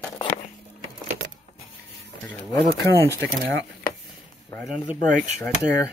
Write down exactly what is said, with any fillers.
There's a rubber cone sticking out right under the brakes, right there.